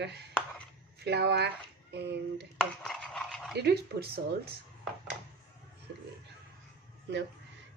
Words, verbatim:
flour, and yeah. Did we put salt? No.